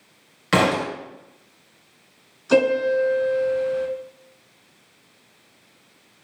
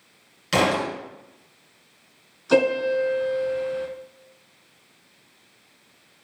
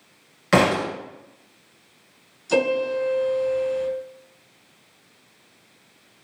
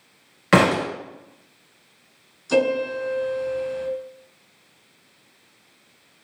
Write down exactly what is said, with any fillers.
(no speech)